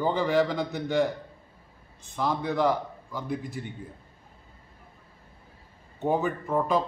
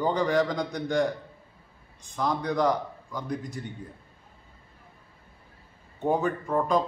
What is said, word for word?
രോഗവ്യാപനത്തിൻ്റെ സാധ്യത വർദ്ധിപ്പിച്ചിരിക്കുകയാണ്. Covid protocol